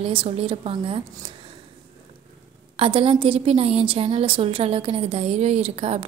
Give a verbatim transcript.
சொல்லியிருப்பாங்க. அதெல்லாம் திருப்பி நான் என் சேனலில் சொல்கிற அளவுக்கு எனக்கு தைரியம் இருக்கா அப்படி